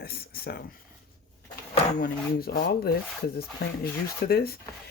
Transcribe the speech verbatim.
So you want to use all this because this plant is used to this.